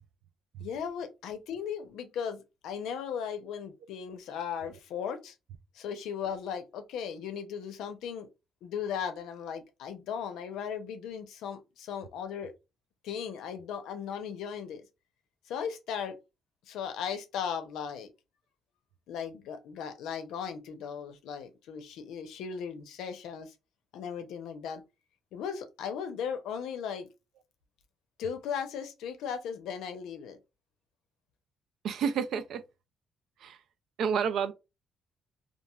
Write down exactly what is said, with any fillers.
Yeah, well, I think it- because I never like when things are forced. So she was like, "Okay, you need to do something, do that," and I'm like, "I don't. I rather be doing some some other thing. I don't. I'm not enjoying this." So I start. So I stopped like like go- go- like going to those like to she- cheerleading sessions and everything like that. It was I was there only like two classes, three classes. Then I leave it. And what about